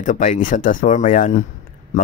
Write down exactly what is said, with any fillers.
Ito pa yung isang transformer yan.